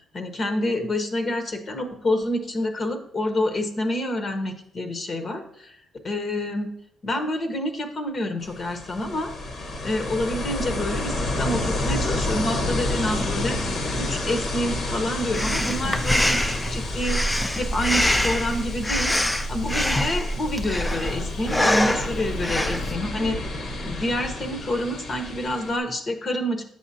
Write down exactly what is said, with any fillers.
Hani, kendi başına gerçekten o pozun içinde kalıp orada o esnemeyi öğrenmek diye bir şey var. Emm, ben böyle günlük yapamıyorum çok Ersan ama, eee, olabildiğince böyle bir sistem oturtmaya çalışıyorum. Haftada en az böyle üç esneyim falan diyorum ama bunlar böyle ciddi, hep aynı program gibi değil. Ha, bugün de bu videoya göre esneyeyim, yarın da şuraya göre esneyeyim. Hani, diğer senin programın sanki biraz daha, işte, karın mı